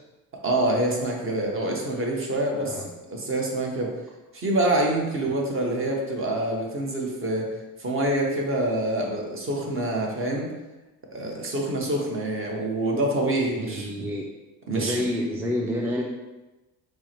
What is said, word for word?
اه هي اسمها كده يعني، هو اسم غريب شوية اه. بس بس هي اسمها كده. في بقى عيون كليوباترا اللي هي بتبقى بتنزل في في مية كده سخنة، فاهم؟ آه، سخنة سخنة يعني، وده طبيعي مش دي ده مش زي زي اللي هي العين.